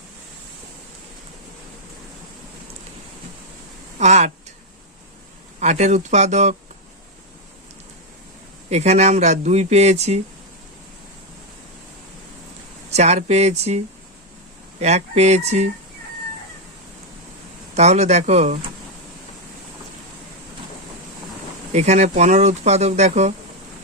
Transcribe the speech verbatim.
আট, আটের উৎপাদক এখানে আমরা দুই পেয়েছি, চার পেয়েছি, এক পেয়েছি। তাহলে দেখো এখানে পনেরো উৎপাদক দেখো